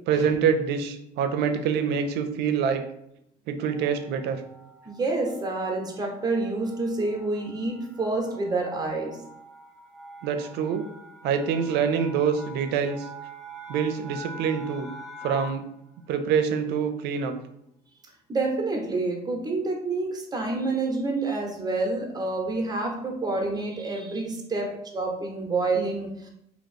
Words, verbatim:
presented dish automatically makes you feel like it will taste better. Yes, our instructor used to say we eat first with our eyes. That's true. I think learning those details builds discipline too, from preparation to cleanup. Definitely. Cooking techniques, time management as well. Uh, we have to coordinate every step chopping, boiling,